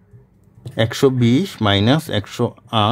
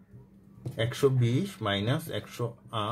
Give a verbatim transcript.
একশো বিশ মাইনাস একশো আট